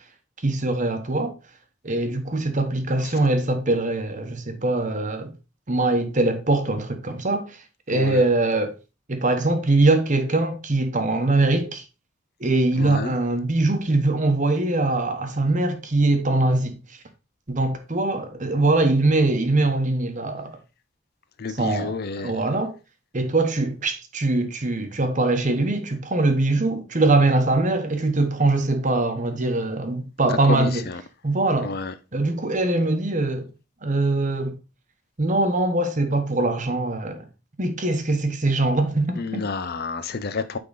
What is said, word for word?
qui serait à toi. Et du coup, cette application, elle s'appellerait, euh, je sais pas, euh, My Teleport ou un truc comme ça. Et, Ouais, euh, et par exemple, il y a quelqu'un qui est en Amérique et il a ouais, un bijou qu'il veut envoyer à, à sa mère qui est en Asie. Donc toi, euh, voilà, il met, il met en ligne là, le bijou sans, et voilà. Et toi, tu, tu, tu, tu apparais chez lui, tu prends le bijou, tu le ramènes à sa mère et tu te prends, je sais pas, on va dire, euh, pas, la pas mal de... commission. Voilà. Ouais, Euh, du coup, elle, elle me dit, euh, euh, non, non, moi, c'est pas pour l'argent. euh. Mais qu'est-ce que c'est que ces gens-là? non, c'est des réponses.